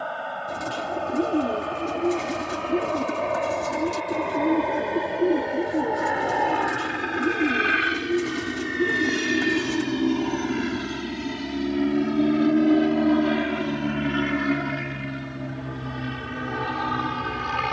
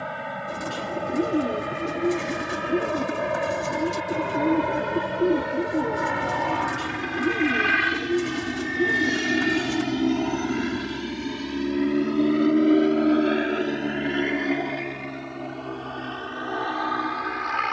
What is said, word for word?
(no speech)